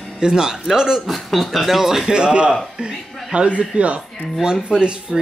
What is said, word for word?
It's not. No, no. No. How does it feel? One foot is free.